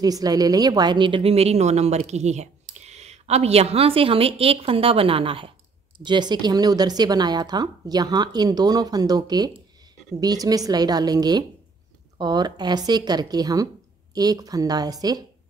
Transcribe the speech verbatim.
सिलाई ले लेंगे। वायर नीडल भी मेरी नौ नंबर की ही है। अब यहाँ से हमें एक फंदा बनाना है, जैसे कि हमने उधर से बनाया था। यहाँ इन दोनों फंदों के बीच में सिलाई डालेंगे और ऐसे करके हम एक फंदा ऐसे